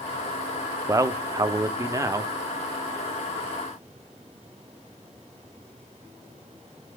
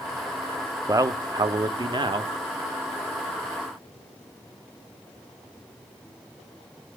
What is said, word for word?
Well, how will it be now?